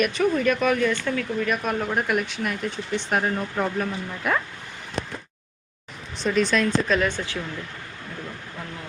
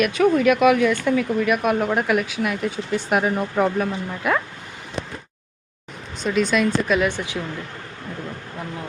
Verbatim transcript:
చేయొచ్చు. Video call చేస్తే మీకు వీడియో కాల్లో కూడా కలెక్షన్ అయితే చూపిస్తారు, నో ప్రాబ్లం అనమాట. సో డిజైన్స్ కలర్స్ వచ్చి ఉంది. One more